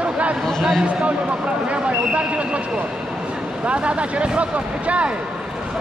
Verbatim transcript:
Руками, руками ставлю, право, левая, удар через ручку. Да-да-да, через руку, встречай.